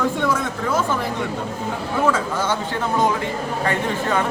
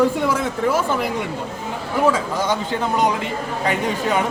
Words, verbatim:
ഗേൾസിൽ പറയുന്ന എത്രയോ സമയങ്ങളുണ്ട്. അതുകൊണ്ട് ആ വിഷയം നമ്മൾ ഓൾറെഡി കഴിഞ്ഞ വിഷയമാണ്.